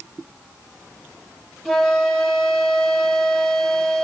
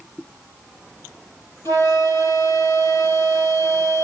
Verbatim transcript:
(no speech)